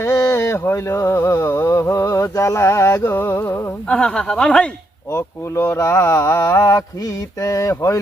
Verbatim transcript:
হইল জ্বালা গো ভাই অকুল রাখিতে হইল